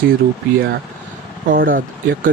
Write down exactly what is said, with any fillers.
રૂપિયા અડદ એક